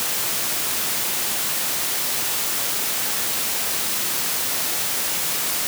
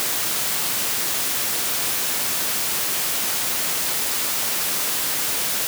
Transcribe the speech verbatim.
(no speech)